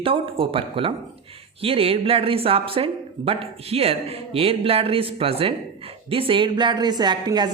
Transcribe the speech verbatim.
without operculum. Here air bladder is absent, but here air bladder is present. This air bladder is acting as